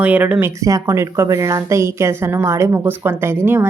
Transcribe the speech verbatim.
ಎರಡು ಮಿಕ್ಸಿ ಹಾಕೊಂಡು ಇಟ್ಕೊಬಿಡೋಣ ಅಂತ ಈ ಕೆಲಸನೂ ಮಾಡಿ ಮುಗಿಸ್ಕೊತಾ ಇದ್ದೀನಿ.